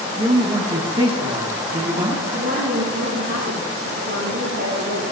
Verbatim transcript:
When you want to taste one, do you want?